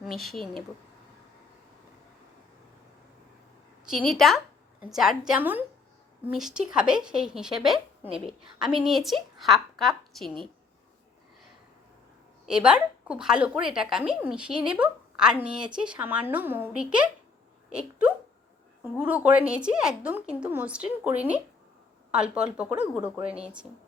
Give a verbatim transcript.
মিশিয়ে নেব। চিনিটা যার যেমন মিষ্টি খাবে সেই হিসেবে নেবে। আমি নিয়েছি হাফ কাপ চিনি। এবার খুব ভালো করে এটাকে আমি মিশিয়ে নেব। আর নিয়েছি সামান্য মৌরিকে একটু গুঁড়ো করে নিয়েছি, একদম কিন্তু মসৃণ করিনি, অল্প অল্প করে গুঁড়ো করে নিয়েছি।